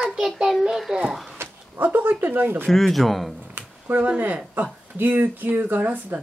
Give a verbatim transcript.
開けてみる。跡入ってないんだもん。古いじゃん。これはね、あ、琉球ガラスだっ